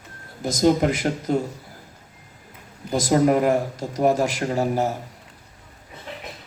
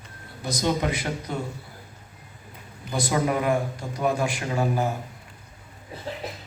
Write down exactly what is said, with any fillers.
Basava Parishat ಬಸವಣ್ಣವರ ತತ್ವಾದರ್ಶಗಳನ್ನು